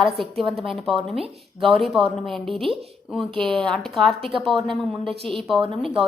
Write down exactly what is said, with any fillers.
చాలా శక్తివంతమైన పౌర్ణమి గౌరీ పౌర్ణమి అండి ఇది. అంటే కార్తీక పౌర్ణమి ముందొచ్చి ఈ పౌర్ణమిని గౌరీ